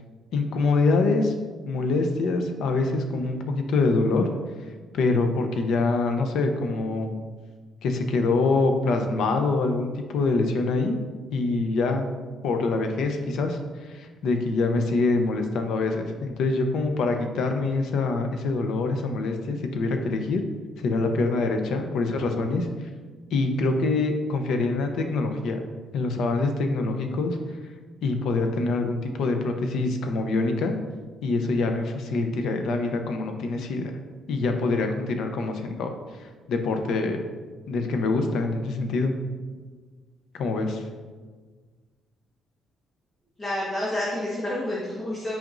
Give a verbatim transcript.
Incomodidades, molestias, a veces como un poquito de dolor, pero porque ya, no sé, como que se quedó plasmado algún tipo de lesión ahí y ya por la vejez quizás, de que ya me sigue molestando a veces. Entonces yo como para quitarme esa, ese dolor, esa molestia, si tuviera que elegir, sería la pierna derecha por esas razones y creo que confiaría en la tecnología, en los avances tecnológicos y podría tener algún tipo de prótesis como biónica y eso ya me facilitaría la vida como no tienes idea y ya podría continuar como haciendo deporte del que me gusta en este sentido. ¿Cómo ves? La verdad, o sea, tienes un argumento muy sólido